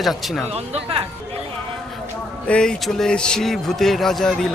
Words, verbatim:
যাচ্ছি না। এই চলে এসেছি ভূতের রাজা দিল